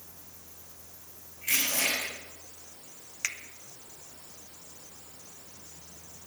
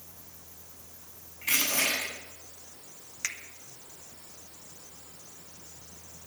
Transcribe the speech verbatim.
(no speech)